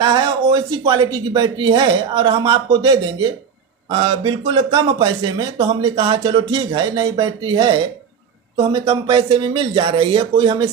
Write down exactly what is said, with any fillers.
है वो इसी क्वालिटी की बैटरी है और हम आपको दे देंगे आ, बिल्कुल कम पैसे में। तो हमने कहा चलो ठीक है, नई बैटरी है तो हमें कम पैसे में मिल जा रही है, कोई हमें